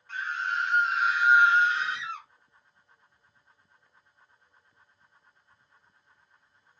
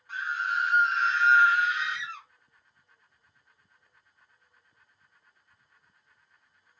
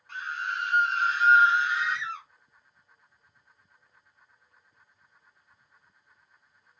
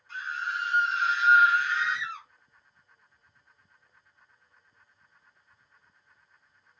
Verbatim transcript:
(no speech)